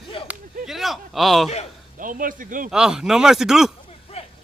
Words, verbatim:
Get it on. Oh. No mercy glue. Oh, no mercy glue.